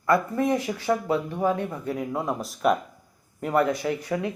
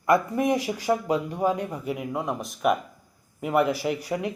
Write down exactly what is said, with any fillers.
आत्मीय शिक्षक बंधू आणि भगिनींनो नमस्कार. मी माझ्या शैक्षणिक